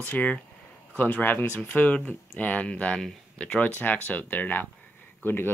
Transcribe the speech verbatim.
here. The clones were having some food, and then the droids attacked, so they're now going to go